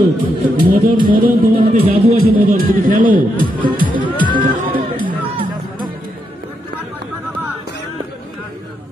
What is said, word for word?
মদন মদন তোমার হাতে জাদু আছে মদন, তুমি খেলো।